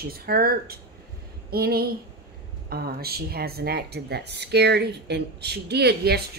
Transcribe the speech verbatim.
she's hurt any. Uh, she hasn't acted that scared, and she did yesterday.